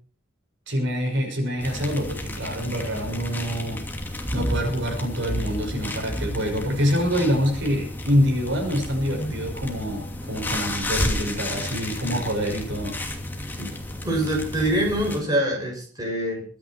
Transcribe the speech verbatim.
Si me deje, si me deje hacerlo, porque claro, en verdad uno no poder jugar con todo el mundo, sino para que el juego, porque ese juego digamos que individual no es tan divertido como, como con intentar así como joder y todo. Pues te, te diré, ¿no? O sea, este